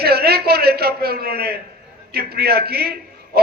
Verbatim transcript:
अनेकों नेता पे उन्होंने टिप्पणियां की